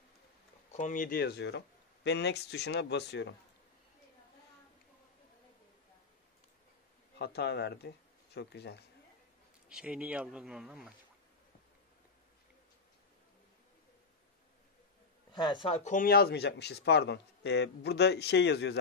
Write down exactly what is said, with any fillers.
com yedi yazıyorum ve next tuşuna basıyorum. Hata verdi. Çok güzel. Şeyini yazmadın ondan mı? He, com yazmayacakmışız, pardon. Ee, burada şey yazıyor zaten.